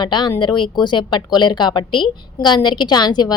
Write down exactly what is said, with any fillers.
అందరూ ఎక్కువసేపు పట్టుకోలేరు కాబట్టి ఇంకా అందరికీ ఛాన్స్ ఇవ్వాలి